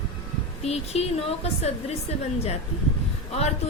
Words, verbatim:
तीखी नोक सदृश बन जाती और